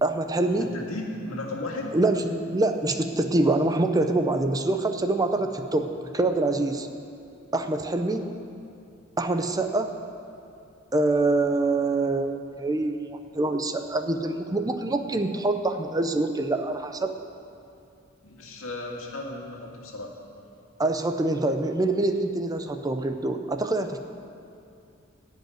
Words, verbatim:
احمد حلمي. بالترتيب من رقم واحد؟ لا مش لا مش بالترتيب، انا ممكن ارتبهم بعدين، بس دول خمسه اللي هم اعتقد في التوب: كريم عبد العزيز، احمد حلمي، احمد السقا، آه... كريم احمد السقا. ممكن ممكن ممكن تحط احمد عز، ممكن لا، على حسب. مش مش حابب ان انا احطه بصراحه. عايز تحط مين طيب؟ مين مين الاثنين التانيين عايز تحطهم غير دول؟ اعتقد انت